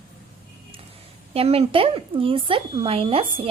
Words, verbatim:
m into z minus